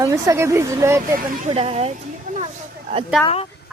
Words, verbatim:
आम्ही सगळे भिजलोय, ते पण पुढे आहेत. आता